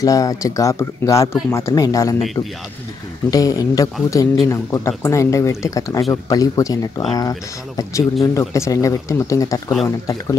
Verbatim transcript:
ఇట్లా గాపు గార్పుకు మాత్రమే ఎండాలన్నట్టు. అంటే ఎండకు ఎండినాకో టక్కున ఎండ పెడితే కథం అవి పలిగిపోతాయి అన్నట్టు. ఆ పచ్చి నుండి ఒకటేసారి ఎండ పెడితే మొత్తం ఇంకా తట్టుకోలేవు అన్నట్టు. తట్టుకోలే